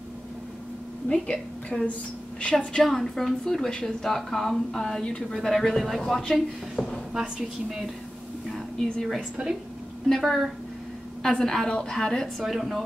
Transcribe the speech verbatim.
make it, because Chef John from food wishes dot com, a YouTuber that I really like watching, last week he made uh, easy rice pudding. Never as an adult had it, so I don't know